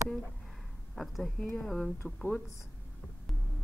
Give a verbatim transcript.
selected. After here I'm going to put